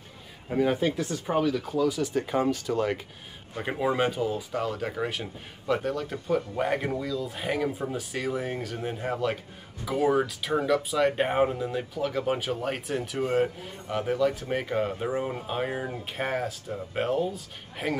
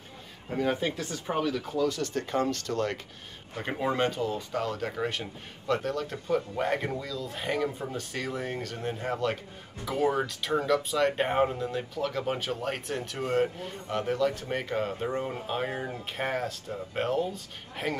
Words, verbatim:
I mean, I think this is probably the closest it comes to like like an ornamental style of decoration, but they like to put wagon wheels, hang them from the ceilings, and then have like gourds turned upside down, and then they plug a bunch of lights into it. Uh, they like to make uh, their own iron cast uh, bells, hang